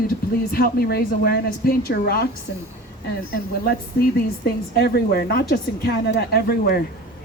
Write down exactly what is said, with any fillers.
to please help me raise awareness, paint your rocks, and, and, and let's see these things everywhere, not just in Canada, everywhere.